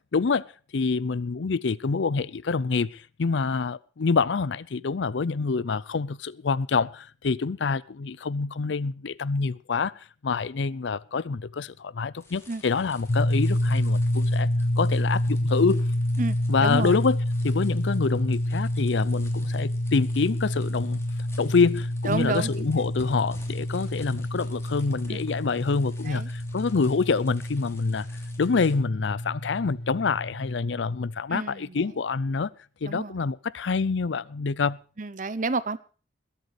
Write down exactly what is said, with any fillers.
Đúng rồi, thì mình muốn duy trì cái mối quan hệ giữa các đồng nghiệp, nhưng mà như bạn nói hồi nãy thì đúng là với những người mà không thực sự quan trọng thì chúng ta cũng chỉ không không nên để tâm nhiều quá, mà hãy nên là có cho mình được cái sự thoải mái tốt nhất. Ừm. Thì đó là một cái ý rất hay mà mình cũng sẽ có thể là áp dụng thử. Ừm, đúng Và đôi rồi. lúc ấy, thì với những cái người đồng nghiệp khác thì, à, mình cũng sẽ tìm kiếm cái sự động động viên cũng như Đúng, là cái đúng. sự ủng hộ từ họ để có thể là mình có động lực hơn, mình dễ giải bày hơn và cũng như là Đấy. có cái người hỗ trợ mình khi mà mình, à, đứng lên mình, à, phản kháng, mình chống lại hay là như là mình phản bác lại ý Ừm. kiến của anh nữa, thì Đúng đó rồi. cũng là một cách hay như bạn đề cập. Ừm, đấy, nếu mà có